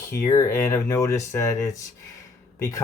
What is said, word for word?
here, and I've noticed that it's become